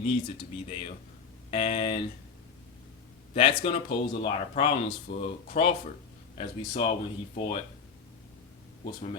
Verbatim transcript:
needs it to be there. And that's going to pose a lot of problems for Crawford, as we saw when he fought, what's my